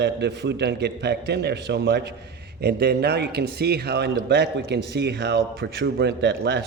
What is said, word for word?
that the food doesn't get packed in there so much. And then now you can see how in the back we can see how protuberant that last